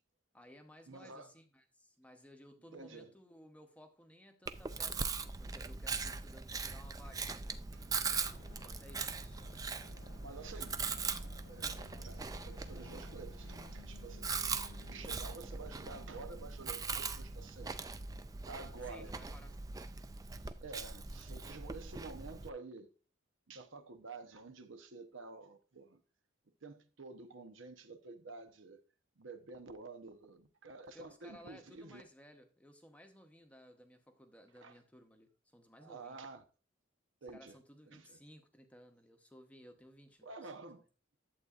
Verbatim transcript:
Aí é mais Mas, nós, assim, mas, mas eu, eu tô no entendi. momento, o meu foco nem é tanta festa, porque eu quero estar estudando pra tirar uma vaga. Mas é isso. Mas assim, é, tipo assim, chegar você vai jogar agora, vai jogar depois pra sempre. Agora. Sim, vai parar. É, se esse momento aí da faculdade, onde você tá ó, porra, o tempo todo com gente da tua idade, bebendo, ano. Cara, os caras lá é tudo mais velho. Eu sou mais novinho da, da minha faculdade, da minha turma ali. São dos mais novinhos. Ah, os caras são tudo vinte e cinco, trinta anos ali. Eu sou eu tenho vinte. Ué, mas,